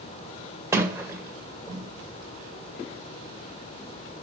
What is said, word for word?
(no speech)